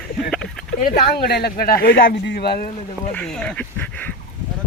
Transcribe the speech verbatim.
এটা তো আঙ্গুটাই লাগবে, ওই যে আমি দিদি ভালো